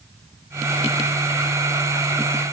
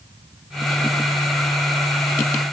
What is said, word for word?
(no speech)